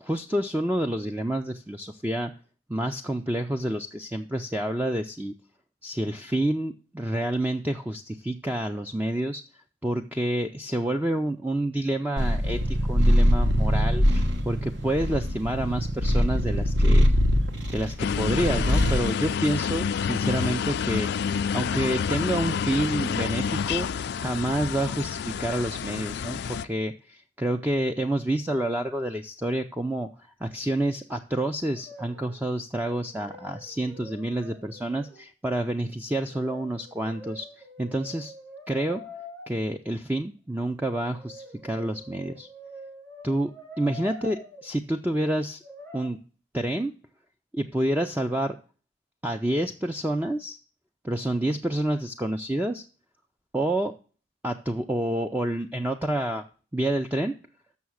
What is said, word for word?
Justo es uno de los dilemas de filosofía más complejos de los que siempre se habla de si, si el fin realmente justifica a los medios, porque se vuelve un, un dilema ético, un dilema moral, porque puedes lastimar a más personas de las que, de las que podrías, ¿no? Pero yo pienso sinceramente que aunque tenga un fin benéfico, jamás va a justificar a los medios, ¿no? Porque creo que hemos visto a lo largo de la historia cómo acciones atroces han causado estragos a, a cientos de miles de personas para beneficiar solo a unos cuantos. Entonces, creo que el fin nunca va a justificar a los medios. Tú, imagínate si tú tuvieras un tren y pudieras salvar a diez personas, pero son diez personas desconocidas, o, a tu, o, o en otra vía del tren